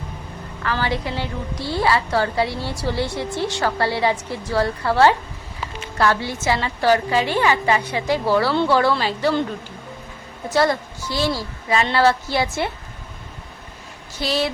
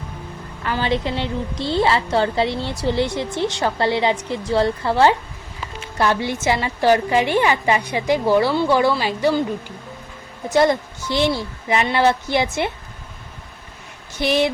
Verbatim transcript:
আমার এখানে রুটি আর তরকারি নিয়ে চলে এসেছি। সকালের আজকের জল খাবার কাবলি চানার তরকারি আর তার সাথে গরম গরম একদম রুটি। তো চলো খেয়ে নি, রান্না বাকি আছে। খেয়ে